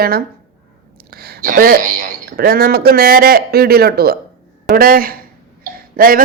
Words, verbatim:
ചെയ്യണം. അപ്പോൾ അപ്പോൾ നമുക്ക് നേരെ വീഡിയോയിലോട്ട് പോവാം. ഇവിടെ ദൈവം